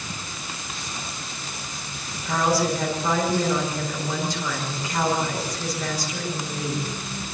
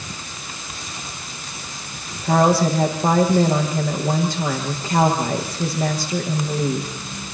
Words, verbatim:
Charles had had five men on him at one time with cowhides, his master in the lead.